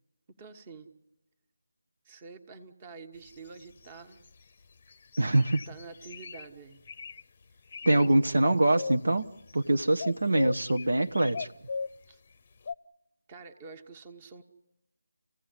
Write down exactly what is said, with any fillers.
Então, assim, você perguntar aí de estilo, a gente tá, tá na atividade aí. Tem Mas, algum que você não gosta, então? Porque eu sou assim também, eu sou bem eclético. cara, eu acho que eu só não sou